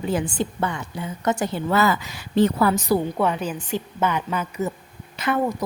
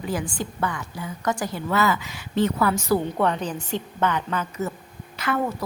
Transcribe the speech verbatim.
เหรียญสิบบาทนะก็จะเห็นว่ามีความสูงกว่าเหรียญสิบบาทมาเกือบเท่าตัว